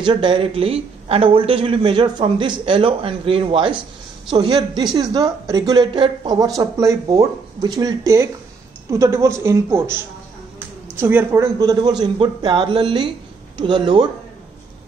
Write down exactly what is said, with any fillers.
measured directly, and a voltage will be measured from this yellow and green wires. So here this is the regulated power supply board which will take two thirty volts inputs. So we are providing two thirty volts input parallelly to the load,